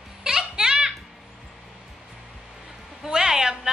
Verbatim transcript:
Where I am now.